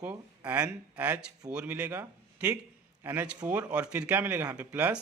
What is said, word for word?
को N H four मिलेगा, ठीक, एन एच फोर और फिर क्या मिलेगा यहाँ पे प्लस